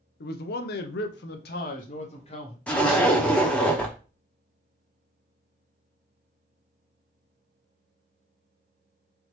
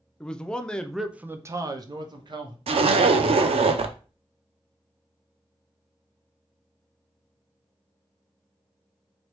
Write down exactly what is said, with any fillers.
It was the one they had ripped from the ties north of Cal.